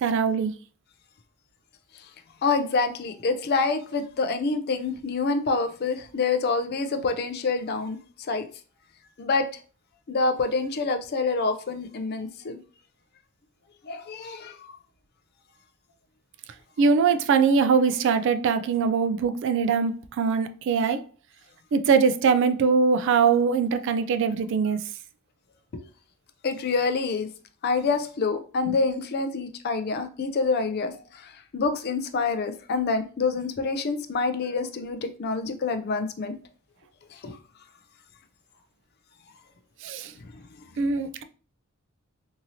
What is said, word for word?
thoroughly. Oh, exactly. It's like with the anything new and powerful, there is always a potential downsides. But the potential upside are often immense. You know, it's funny how we started talking about books ended up on A I. It's a testament to how interconnected everything is. It really is. Ideas flow and they influence each idea, each other ideas. Books inspire us, and then those inspirations might lead us to new technological advancement. Mm,